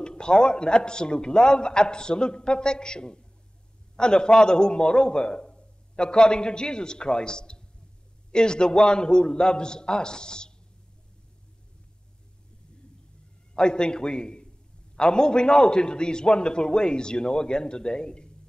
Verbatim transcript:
power and absolute love, absolute perfection. And a Father who, moreover, according to Jesus Christ, is the one who loves us. I think we are moving out into these wonderful ways, you know, again today.